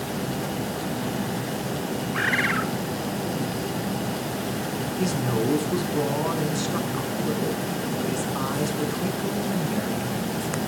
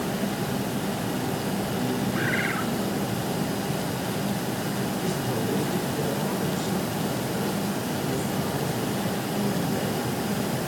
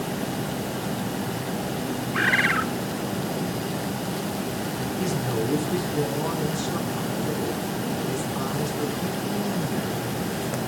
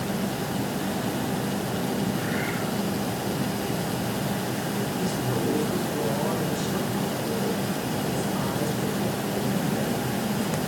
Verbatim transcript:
His nose was broad and circular. His eyes were quick and red.